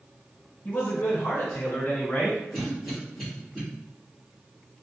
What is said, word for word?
He was a good-hearted tailor, at any rate.